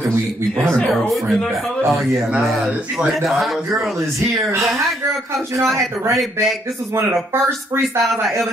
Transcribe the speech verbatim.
And we, we brought an old friend back. Oh, yeah, nah, man. It's like the hot girl is here. The hot girl coach, you know, I had to run it back. This was one of the first freestyles I ever